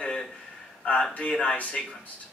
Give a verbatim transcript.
uh, D N A sequenced.